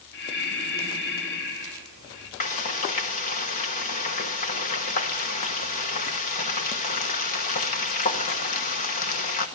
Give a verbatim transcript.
(no speech)